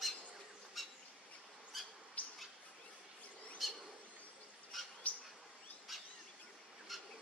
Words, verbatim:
(no speech)